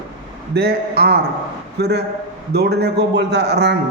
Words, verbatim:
they are, फिर दौड़ने को बोलता रन,